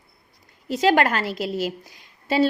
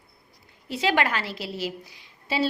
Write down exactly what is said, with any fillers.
इसे बढ़ाने के लिए। देन